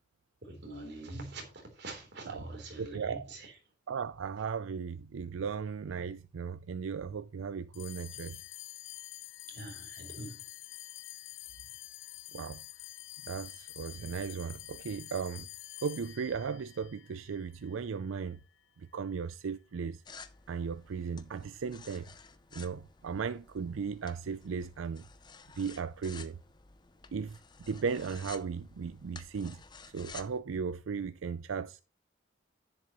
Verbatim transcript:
Good morning. How was your Yeah. night? Ah, I have a, a long night, you know, and you, I hope you have a cool night rest. Yeah, I do. Wow, that was a nice one. Okay, um, hope you're free. I have this topic to share with you. When your mind become your safe place and your prison at the same time, you know, our mind could be a safe place and be a prison. If depend on how we we, we see it. So I hope you're free. We can chat.